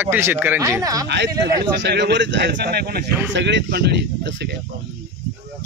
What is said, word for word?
लागतील शेतकऱ्यांची आहेत सगळे वरच सगळेच मंडळी तसं काय प्रॉब्लेम